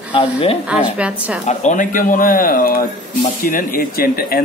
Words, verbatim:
আসবে আসবে আচ্ছা। আর অনেকে মনে হয় চিনেন এই চেনটা